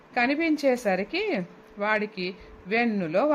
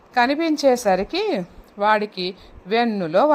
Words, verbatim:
కనిపించేసరికి వాడికి వెన్నులో